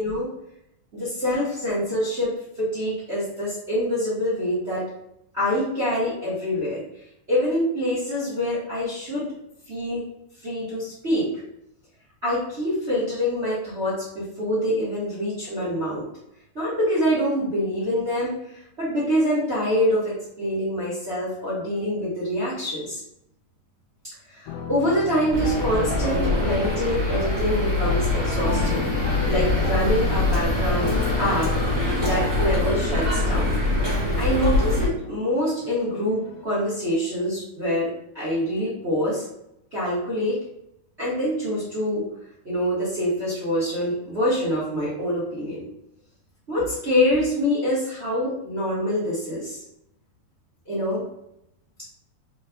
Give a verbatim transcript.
You know, the self-censorship fatigue is this invisible weight that I carry everywhere, even in places where I should feel free to speak. I keep filtering my thoughts before they even reach my mouth. Not because I don't believe in them, but because I'm tired of explaining myself or dealing with the reactions. Over the time, this constant mental editing becomes exhausting, like running a background app that never shuts down. I notice it most in group conversations where I really pause, calculate, and then choose to, you know, the safest version version of my own opinion. What scares me is how normal this is. You know,